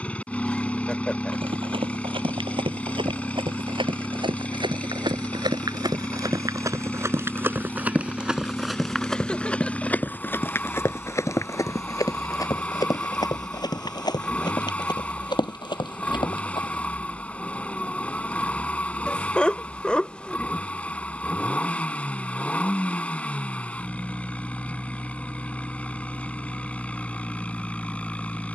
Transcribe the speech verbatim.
(no speech)